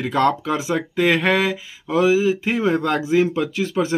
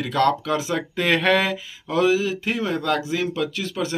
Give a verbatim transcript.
आप कर सकते हैं। और थी मैगजीन पच्चीस परसेंट